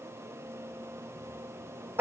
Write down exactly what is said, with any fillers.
(no speech)